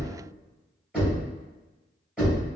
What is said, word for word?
(no speech)